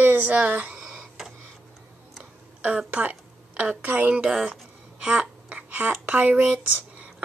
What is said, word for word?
This is a a, pi a kind of hat hat pirate.